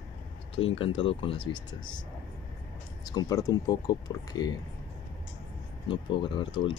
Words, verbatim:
Estoy encantado con las vistas. Les comparto un poco porque no puedo grabar todo el tiempo.